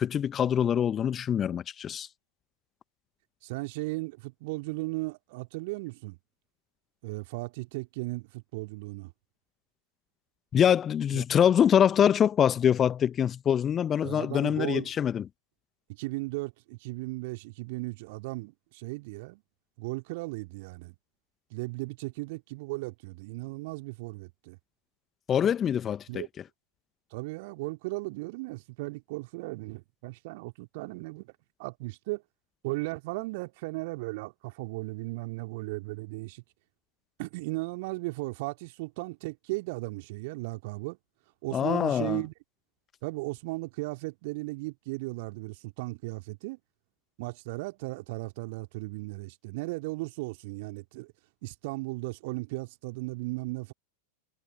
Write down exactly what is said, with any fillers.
kötü bir kadroları olduğunu düşünmüyorum açıkçası. Sen şeyin futbolculuğunu hatırlıyor musun? Ee, Fatih Tekke'nin futbolculuğunu. Ya Trabzon taraftarı çok bahsediyor Fatih Tekke'nin futbolculuğundan. Ben o Adam dönemlere o yetişemedim. iki bin dört, iki bin beş, iki bin üç adam şeydi ya. Gol kralıydı yani. Leblebi çekirdek gibi gol atıyordu. İnanılmaz bir forvetti. Forvet miydi Fatih Tekke? Tabii ya, gol kralı diyorum ya. Süper Lig gol kralı. Kaç tane? otuz tane mi ne atmıştı. Goller falan da hep Fener'e böyle kafa golü bilmem ne golü böyle değişik. İnanılmaz bir forvet. Fatih Sultan Tekke'ydi adamın şeyi ya, lakabı. Osmanlı şeyi, tabii Osmanlı kıyafetleriyle giyip geliyorlardı böyle sultan kıyafeti. Maçlara, tar- taraftarlar tribünlere işte. Nerede olursa olsun yani İstanbul'da Olimpiyat Stadında bilmem ne